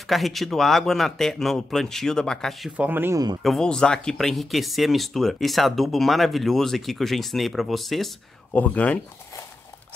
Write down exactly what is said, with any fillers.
ficar retido água na te no plantio do abacate de forma nenhuma. Eu vou usar aqui para enriquecer a mistura esse adubo maravilhoso aqui que eu já ensinei para vocês, orgânico.